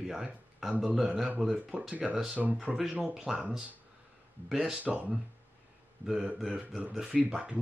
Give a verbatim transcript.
P I, and the learner will have put together some provisional plans based on the, the, the, the feedback